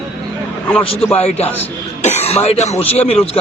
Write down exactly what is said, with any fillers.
আমার শুধু বাড়িটা আছে, বাড়িটা বসে আমি রোজগার